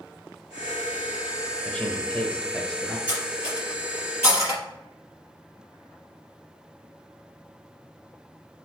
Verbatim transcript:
Facendo un test questo, no?